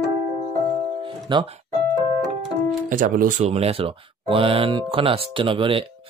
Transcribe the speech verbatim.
နော်အဲ့ကြဘယ်လိုဆိုမလဲဆိုတော့oneခုနကျွန်တော်ပြောတဲ့